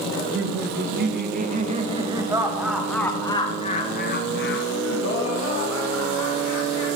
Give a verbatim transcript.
(no speech)